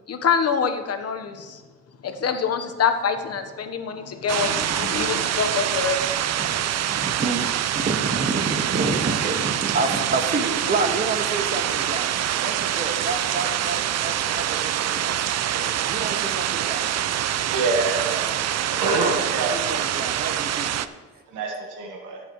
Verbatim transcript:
You can't know what you cannot lose, except you want to start fighting and spending money to get what you to be able to talk about the rest. I, I feel. Vlad, you want to say something? Yeah. Nice continue, right?